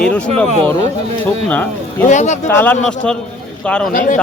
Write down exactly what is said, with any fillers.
এই রসুনটা বড় শুকনা, কিন্তু কালার নষ্টর কারণে